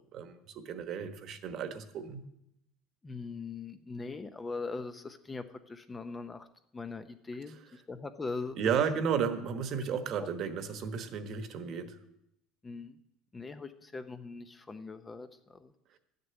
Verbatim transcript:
Ähm, so generell in verschiedenen Altersgruppen? Hm, ne, aber also das das ging ja praktisch na na nach meiner Idee, die ich da hatte. Also Ja, genau, da man muss nämlich auch grad dran denken, dass das so 'n bisschen in die Richtung geht. Mhm. Ne, habe ich bisher noch nicht von gehört, also